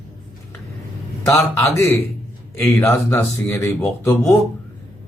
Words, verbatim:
তার আগে এই রাজনাথ সিং এর এই বক্তব্য